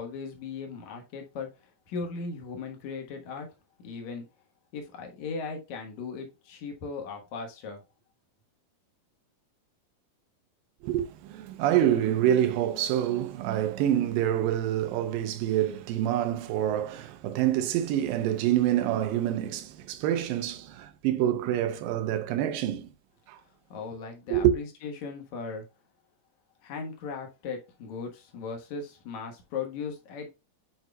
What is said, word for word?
always be a market for purely human created art, even if I- A I can do it cheaper or faster. I really hope so. I think there will always be a demand for authenticity and the genuine uh, human ex- expressions. People crave uh, that connection. Oh, like the appreciation for handcrafted goods versus mass produced. I